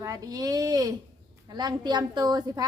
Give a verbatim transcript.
สวัสดีกำลังเตรียมตัวสิพา